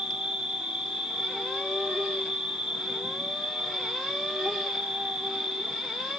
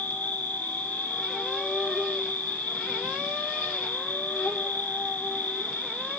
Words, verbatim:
(no speech)